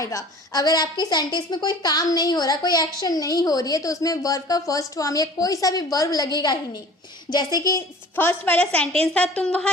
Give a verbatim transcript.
अगर आपके सेंटेंस में कोई काम नहीं हो रहा, कोई एक्शन नहीं हो रही है, तो उसमें वर्ब का फर्स्ट फॉर्म या कोई सा भी वर्ब लगेगा ही नहीं। जैसे कि फर्स्ट वाला सेंटेंस था, तुम वहाँ